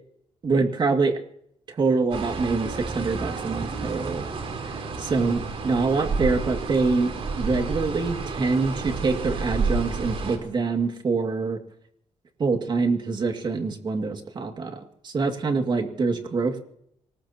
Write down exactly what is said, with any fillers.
would probably total about maybe six hundred bucks a month total. So not a lot there, but they regularly tend to take their adjuncts and take them for full-time positions when those pop up. So that's kind of like there's growth